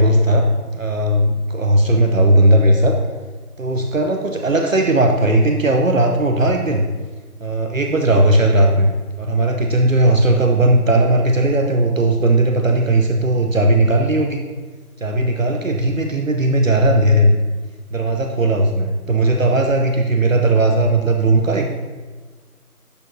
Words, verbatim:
दोस्त था, हॉस्टल में था वो बंदा मेरे साथ। तो उसका ना कुछ अलग सा ही दिमाग था। एक दिन क्या हुआ, रात में उठा एक दिन अ, एक बज रहा होगा शायद रात में, और हमारा किचन जो है हॉस्टल का वो बंद, ताला मार के चले जाते हैं वो। तो उस बंदे ने पता नहीं कहीं से तो चाबी निकाल ली होगी। चाबी निकाल के धीमे धीमे धीमे जा रहा है अंधेरे में, दरवाज़ा खोला उसने। तो मुझे तो आवाज़ आ गई, क्योंकि मेरा दरवाज़ा मतलब रूम का एक